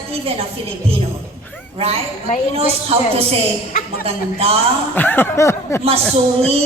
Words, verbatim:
even a Filipino, right? He knows how to say maganda, masungit.